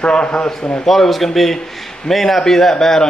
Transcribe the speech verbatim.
process than I thought it was going to be. May not be that bad on